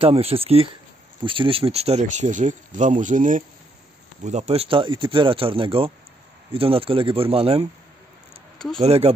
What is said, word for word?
Witamy wszystkich. Puściliśmy czterech świeżych, dwa murzyny, Budapeszta i Typlera czarnego. Idą nad kolegę Bormanem. Kolega